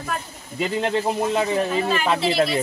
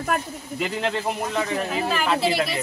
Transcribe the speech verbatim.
যেদিনে বেগম মোল্লার পাঠিয়ে